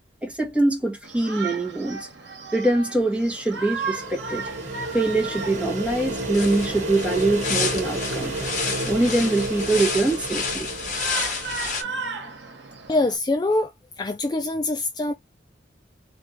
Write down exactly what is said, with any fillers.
Acceptance could heal many wounds. Written stories should be respected. Failure should be normalized. Learning should be valued more than outcomes. Only then will people return safely. Yes, you know, education system